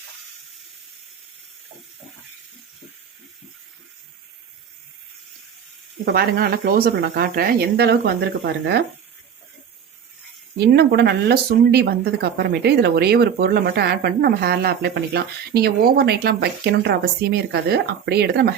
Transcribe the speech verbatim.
இப்போ பாருங்கள், நல்லா க்ளோஸ்அப்பில் நான் காட்டுறேன் எந்த அளவுக்கு வந்திருக்கு பாருங்கள். இன்னும் கூட நல்லா சுண்டி வந்ததுக்கு அப்புறமேட்டு இதில் ஒரே ஒரு பொருளை மட்டும் ஆட் பண்ணிட்டு நம்ம ஹேரில் அப்ளை பண்ணிக்கலாம். நீங்கள் ஓவர் நைட்லாம் வைக்கணுன்ற அவசியமே இருக்காது. அப்படியே எடுத்து நம்ம